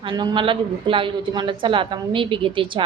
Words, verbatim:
आणि मग मला बी भूक लागली होती. मला चला आता मग मी बी घेते चहा.